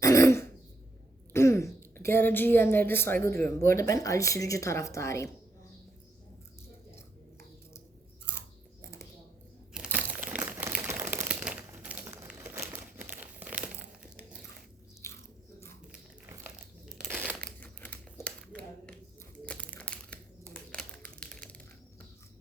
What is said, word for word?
Diğer acı yiyenlere de saygı duyuyorum. Bu arada ben Ali Sürücü taraftarıyım.